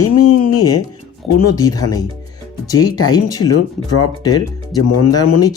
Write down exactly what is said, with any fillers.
Timing নিয়ে কোনো দ্বিধা নেই। যেই টাইম ছিল ড্রপটের, যে মন্দারমণি